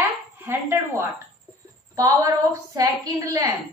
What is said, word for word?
Hundred watt. Power of second lamp